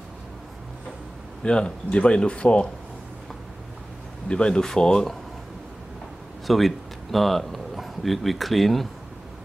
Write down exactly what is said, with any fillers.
Yeah, divide into four. Divide into four. So we uh, we, we clean